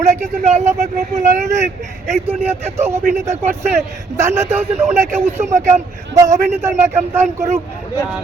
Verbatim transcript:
ওনাকে জন্য আল্লাহ পাক রব্বুল আলামিন এই দুনিয়াতে তো অভিনেতা করছে, জান্নাতেও যেন ওনাকে উচ্চ মাকাম বা অভিনেতার মাকাম দান করুক।